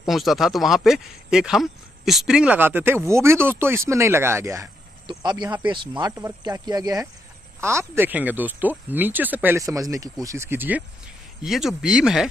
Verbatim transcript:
पहुंचता था तो वहां पे एक हम स्प्रिंग लगाते थे, वो भी दोस्तों इसमें नहीं लगाया गया है। तो अब यहाँ पे स्मार्ट वर्क क्या किया गया है, आप देखेंगे दोस्तों नीचे से पहले समझने की कोशिश कीजिए। ये जो बीम है